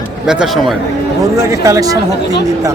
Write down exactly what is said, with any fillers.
বেচার সময় গরু আগে কালেকশন হোক তিন দিন